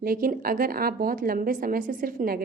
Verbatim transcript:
लेकिन अगर आप बहुत लंबे समय से सिर्फ नेगेटिव